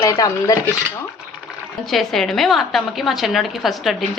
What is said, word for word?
అయితే అందరికి ఇష్టం. చేసేయడమే. మా అత్తమ్మకి మా చిన్నడికి ఫస్ట్ వడ్డించేసి